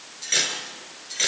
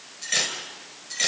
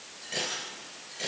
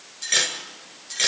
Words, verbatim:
(no speech)